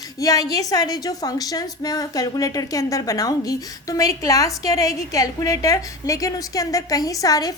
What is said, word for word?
या ये सारे जो फंक्शंस मैं कैलकुलेटर के अंदर बनाऊंगी तो मेरी क्लास क्या रहेगी कैलकुलेटर, लेकिन उसके अंदर कहीं सारे